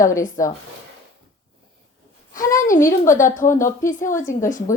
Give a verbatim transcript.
그랬어. 하나님 이름보다 더 높이 세워진 것이